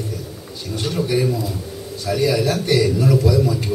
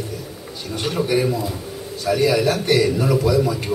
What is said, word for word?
Si nosotros queremos salir adelante, no lo podemos equivocar.